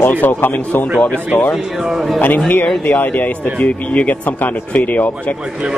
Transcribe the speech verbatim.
also coming soon to Ovi Store. And in here the idea is that you you get some kind of three D object